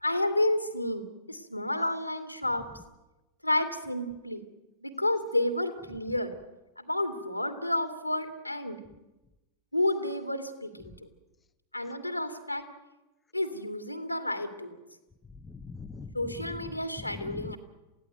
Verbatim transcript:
I have been seeing small online shops thrive simply because they were clear about what they offered and who they were speaking to. Another aspect is using the right tools. Social media shine